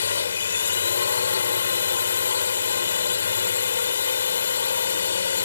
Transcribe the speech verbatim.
(no speech)